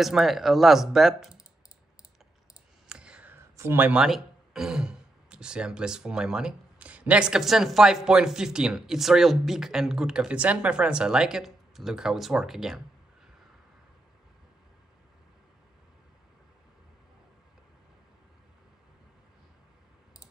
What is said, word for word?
It's my uh, last bet. Full my money. You see, I'm placed full my money. Next coefficient five point one five. It's a real big and good coefficient, my friends. I like it. Look how it's work again.